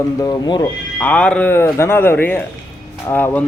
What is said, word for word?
ಒಂದು ಮೂರು ಆರು ದನ ಅದಾವ್ರಿ. ಒಂದು